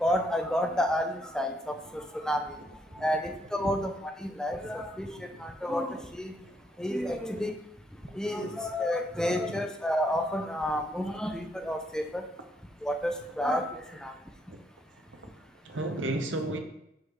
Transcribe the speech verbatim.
got I got the early signs of tsu- tsunami. And if you talk about the marine life, so fish and underwater sea, he actually these uh, creatures uh, often uh, move to deeper or safer waters prior to tsunamis. Okay, so we